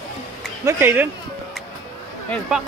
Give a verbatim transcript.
Look, Aiden. There's Batman.